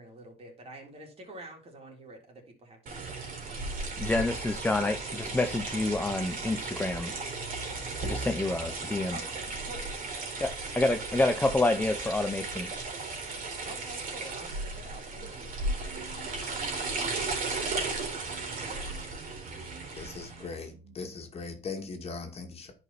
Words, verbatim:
in a little bit, but I am going to stick around because I want to hear what other people have to say. Jen, this is John. I just messaged you on Instagram. I just sent you a D M. Yeah, I got a, I got a couple ideas for automation. This is great. This is great. Thank you, John. Thank you, Sean.